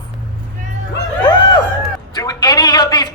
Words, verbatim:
Do any of these